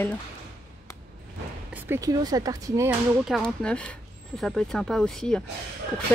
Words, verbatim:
Spéculoos à tartiner, un euro quarante-neuf. Ça peut être sympa aussi pour faire